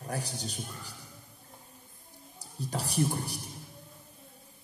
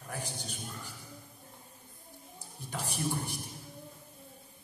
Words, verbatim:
Rais Jesucristo. E está fio Cristo.